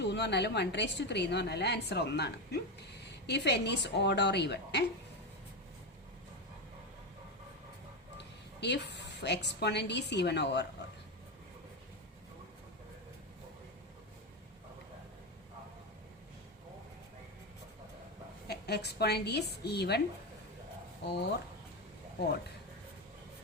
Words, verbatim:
To എന്ന് പറഞ്ഞാലും one raise to three എന്ന് പറഞ്ഞാലും ആൻസർ ഒന്നാണ്. If N is odd or even, if exponent is even over odd. Exponent is even or odd.